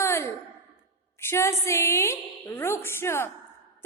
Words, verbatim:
क्ष से वृक्ष।